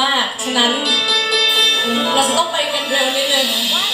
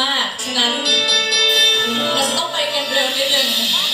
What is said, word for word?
ฉะนั้นเราจะต้องไปกันเร็วนิดนึง